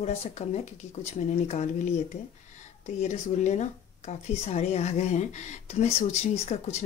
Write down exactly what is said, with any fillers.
थोड़ा सा कम है क्योंकि कुछ मैंने निकाल भी लिए थे। तो ये रसगुल्ले ना काफ़ी सारे आ गए हैं, तो मैं सोच रही हूँ इसका कुछ